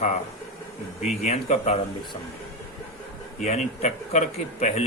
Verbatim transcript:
था बी गेंद का प्रारंभिक समय, यानी टक्कर के पहले